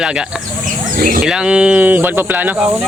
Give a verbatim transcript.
Laga. Ilang buwan po plano?